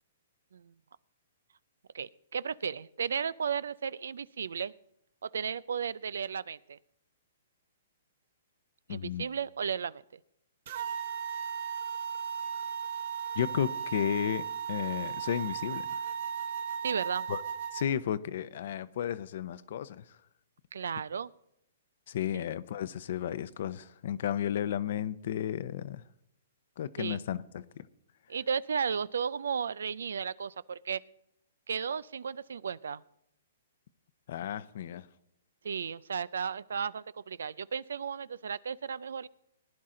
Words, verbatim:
Mm. Ok, ¿qué prefieres? ¿Tener el poder de ser invisible o tener el poder de leer la mente? ¿Invisible Mm, o leer la mente? yo creo que eh, ser invisible. Sí, ¿verdad? Por- Sí, porque eh, puedes hacer más cosas. Claro. Sí, Sí, eh, puedes hacer varias cosas. En cambio, leer la mente, eh, creo que no es sí. tan atractivo. Y te voy a decir algo, estuvo como reñida la cosa porque quedó cincuenta-cincuenta. Ah, mira. Sí, o sea, está, está bastante complicada. Yo pensé en un momento, ¿será que será mejor